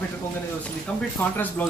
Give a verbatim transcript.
Complete contrast blouse